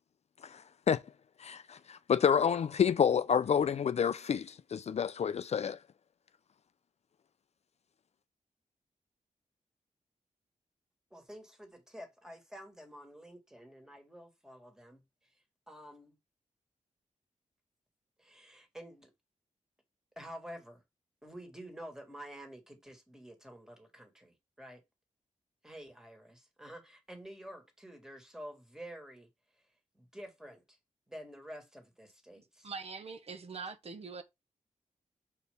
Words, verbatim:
But their own people are voting with their feet, is the best way to say it. Well, thanks for the tip. I found them on LinkedIn and I will follow them. Um, and however, we do know that Miami could just be its own little country, right? Hey, Iris. Uh-huh. And New York, too. They're so very different than the rest of the states. Miami is not the U S